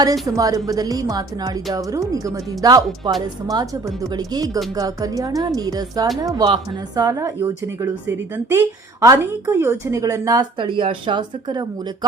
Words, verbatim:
ಸಮಾರಂಭದಲ್ಲಿ ಮಾತನಾಡಿದ ಅವರು, ನಿಗಮದಿಂದ ಉಪ್ಪಾರ ಸಮಾಜ ಬಂಧುಗಳಿಗೆ ಗಂಗಾ ಕಲ್ಯಾಣ, ನೀರ ಸಾಲ, ವಾಹನ ಸಾಲ ಯೋಜನೆಗಳು ಸೇರಿದಂತೆ ಅನೇಕ ಯೋಜನೆಗಳನ್ನು ಸ್ಥಳೀಯ ಶಾಸಕರ ಮೂಲಕ